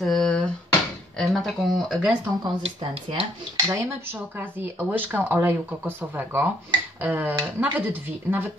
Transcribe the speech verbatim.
ma taką gęstą konsystencję. Dajemy przy okazji łyżkę oleju kokosowego, nawet dwie, nawet